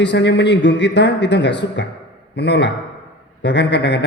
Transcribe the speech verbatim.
misalnya menyinggung kita, kita nggak suka, menolak. Bahkan kadang-kadang